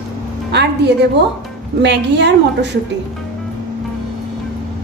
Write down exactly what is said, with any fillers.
আর দিয়ে দেব ম্যাগি আর মটরশুঁটি।